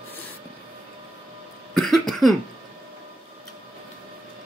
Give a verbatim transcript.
(no speech)